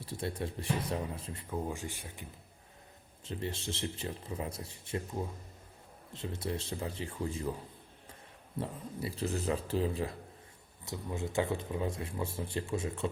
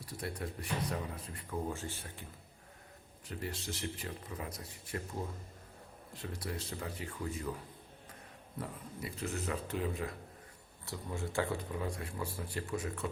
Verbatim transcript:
I tutaj też by się dało na czymś położyć takim, żeby jeszcze szybciej odprowadzać ciepło, żeby to jeszcze bardziej chłodziło. No, niektórzy żartują, że to może tak odprowadzać mocno ciepło, że kot